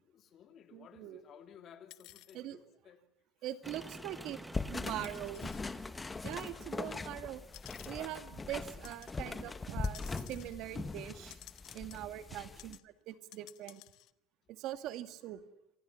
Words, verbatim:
So many. What is this? How do you have so many It doorsteps? it looks like it's marrow. Yeah, it's bone marrow. We have this uh, kind of uh, similar dish in our country, but it's different. It's also a soup.